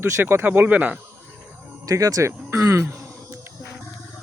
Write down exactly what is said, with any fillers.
তো সে কথা বলবে না, ঠিক আছে।